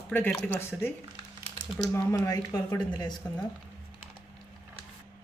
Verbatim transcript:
అప్పుడే గట్టిగా వస్తుంది. ఇప్పుడు మామూలు వైట్ పాలు కూడా ఇందులో వేసుకుందాం.